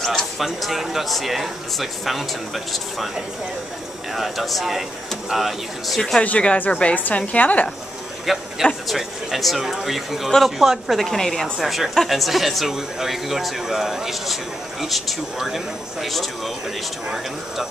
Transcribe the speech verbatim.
Uh, Funtain dot c a. It's like fountain, but just fun. Uh, .ca. Uh, you can search because you guys are based in Canada. Yep, yep, that's right. And so, or you can go little to... plug for the Canadians there. For sure. And so, and so or you can go to uh, H two, H two Oregon, H two O, but H two Oregon dot